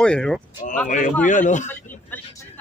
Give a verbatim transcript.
Oh, yan, no? Oh, may abuyan, no?